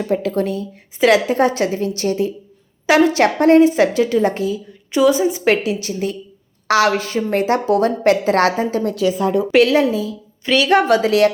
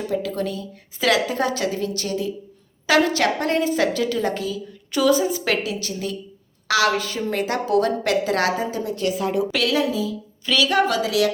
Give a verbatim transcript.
పెట్టుకుని శ్రద్ధగా చదివించేది. తను చెప్పలేని సబ్జెక్టులకి ట్యూషన్స్ పెట్టించింది. ఆ విషయం మీద భువన్ పెద్ద రాద్ధాంతమే చేశాడు. పిల్లల్ని ఫ్రీగా వదిలేయ